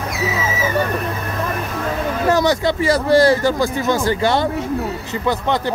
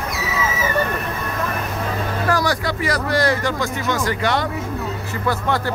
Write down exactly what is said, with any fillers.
Da, mai scap, ia-ți, bă, uite-l pe Steven Seagal și pe spate